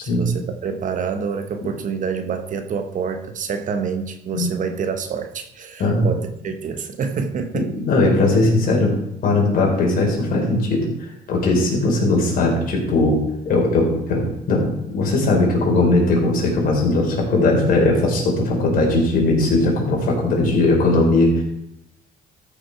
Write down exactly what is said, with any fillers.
Se você Sim. está preparado, a hora que a oportunidade bater a tua porta, certamente você vai ter a sorte. Ah, Pode ter certeza. não, e pra ser sincero, parando pra pensar, isso não faz sentido. Porque se você não sabe, tipo, eu, eu, eu- não, você sabe que eu comentei com você que eu faço duas faculdades, né? Eu faço outra faculdade de medicina com uma faculdade de economia.